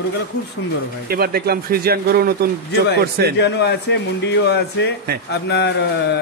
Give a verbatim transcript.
গরুগুলো খুব সুন্দর ভাই। এবার দেখলাম ফ্রিজিয়ান গরু নতুন যোগ করছেন, ফ্রিজিয়ানও আছে, মুন্ডিও আছে, আপনার